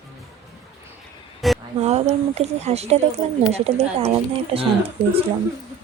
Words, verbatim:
মা বাবার মুখে যে হাসিটা দেখলাম না, সেটা দেখে আলাদা একটা শান্তি পেয়েছিলাম।